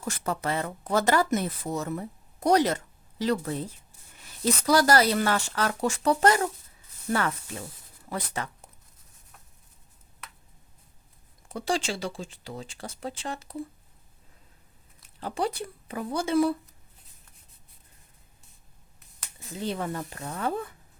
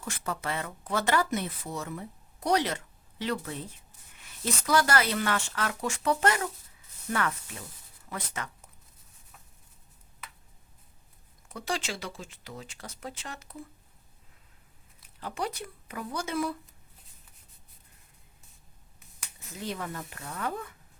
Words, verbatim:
аркуш паперу квадратної форми, колір любий, і складаємо наш аркуш паперу навпіл. Ось так. Куточок до куточка спочатку, а потім проводимо зліва направо